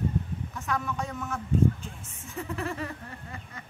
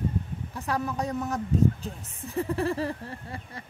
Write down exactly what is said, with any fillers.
Kasama ko yung mga bitches.